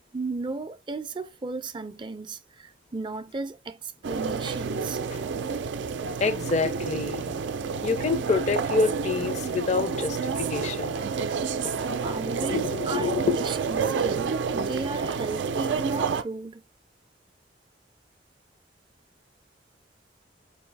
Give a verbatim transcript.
No is a full sentence, not as explanations. Exactly. You can protect your peace without justification. Boundaries aren't restrictive, they are healthy, not rude.